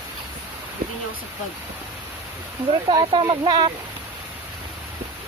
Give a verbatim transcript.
Hindi niya usap pag. Nguri ka ata magnaak.